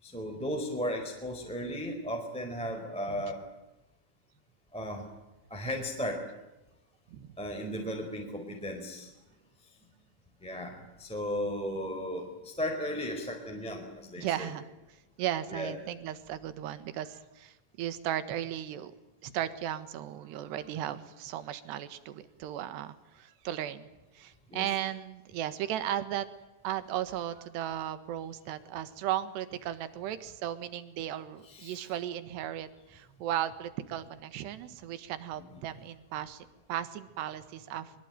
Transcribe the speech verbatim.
So those who are exposed early often have uh, uh, a head start uh, in developing competence. Yeah. So start early or start them young, as they say. Yeah. Yes, I Yeah. think that's a good one because you start early, you start young, so you already have so much knowledge to it- to uh to learn. Yes. And yes, we can add that add also to the pros that uh, strong political networks, so meaning they are usually inherit wild political connections, which can help them in passing passing policies af